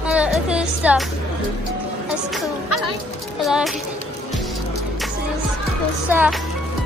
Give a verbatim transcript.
Oh, look, look at this stuff. That's cool. Hello. Hello. This is cool stuff.